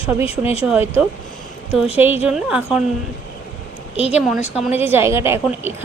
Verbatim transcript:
সবই শুনেছো হয়তো। তো সেই জন্য এখন এই যে মনস্কামনা যে জায়গাটা এখন